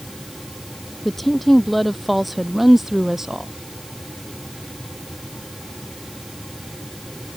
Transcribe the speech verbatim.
The tainting blood of falsehood runs through us all.